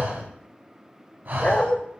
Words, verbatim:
(no speech)